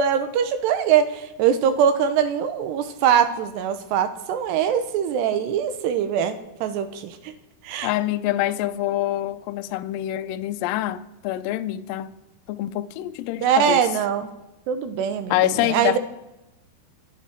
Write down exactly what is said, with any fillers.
Eu não estou julgando ninguém, eu estou colocando ali os fatos, né? Os fatos são esses, é isso, e né? Fazer o quê? Ai, amiga, mas eu vou começar a me organizar pra dormir, tá? Tô com um pouquinho de dor de É, cabeça. não, tudo bem, Ah, amiga. isso aí, Ainda,